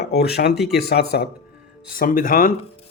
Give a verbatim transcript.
और शांति के साथ साथ संविधान